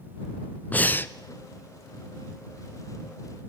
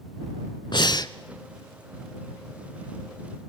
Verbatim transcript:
(no speech)